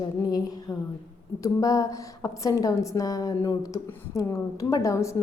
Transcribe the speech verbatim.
journey ತುಂಬ ups and ಡೌನ್ಸ್ನ ನೋಡ್ತು ತುಂಬ downs